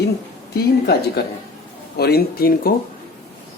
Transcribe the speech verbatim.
इन तीन का जिक्र है और इन तीन को